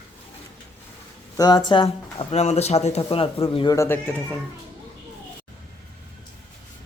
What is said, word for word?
তো আচ্ছা, আপনারা আমাদের সাথে থাকুন আর পুরো ভিডিওটা দেখতে থাকুন।